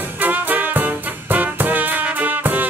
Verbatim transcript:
(no speech)